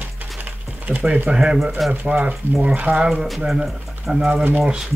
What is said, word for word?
The paper have a part more hard than another more smooth.